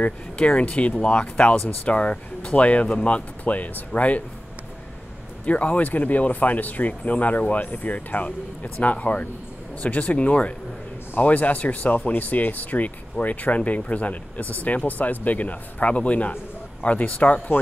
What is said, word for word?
guaranteed lock thousand star play of the month plays, right? You're always going to be able to find a streak no matter what if you're a tout. It's not hard. So just ignore it. Always ask yourself when you see a streak or a trend being presented, is the sample size big enough? Probably not. Are the start points